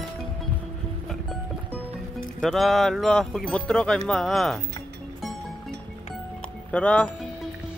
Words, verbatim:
별아 일로와. 거기 못 들어가 임마. 별아